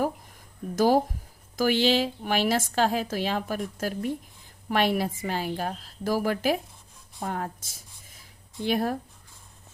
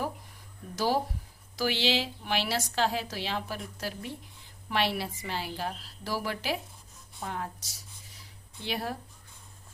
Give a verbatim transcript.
तो दो, तो ये माइनस का है तो यहाँ पर उत्तर भी माइनस में आएगा, दो बटे पाँच। यह